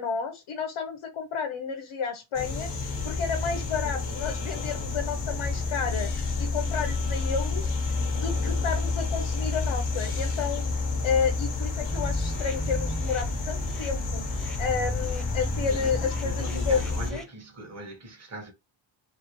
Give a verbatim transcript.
nós e nós estávamos a comprar energia à Espanha porque era mais barato nós vendermos a nossa mais cara e comprar-lhes a eles do que estarmos a consumir a nossa. Então, uh, e por isso é que eu acho estranho termos demorado tanto tempo um, a ter as coisas devolvidas. Olha aqui isso, olha aqui isso que estás a